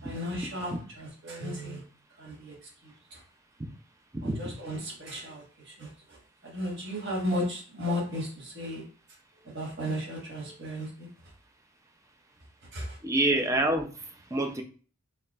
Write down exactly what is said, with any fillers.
Financial transparency can be excused, or just on special occasions. I don't know, do you have much more things to say about financial transparency? Yeah, I have more things